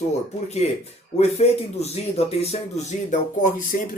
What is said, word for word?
Por quê? O efeito induzido, a tensão induzida ocorre sempre